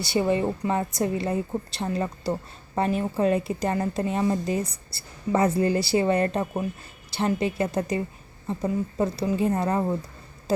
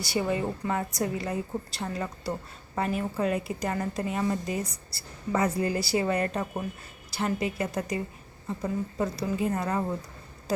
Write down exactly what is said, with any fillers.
शेवई उपमा चवीलाही खूप छान लागतो. पाणी उकळलं की त्यानंतर यामध्ये भाजलेल्या शेवया टाकून छानपैकी आता ते आपण परतून घेणार आहोत.